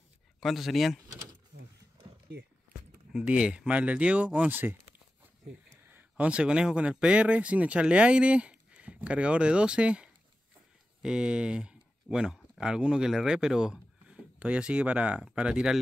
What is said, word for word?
¿Cuántos serían? diez. diez. Más el del Diego, once. Sí. once conejos con el P R, sin echarle aire. Cargador de doce. Eh, bueno, alguno que le erré, pero todavía sigue para, para tirarle.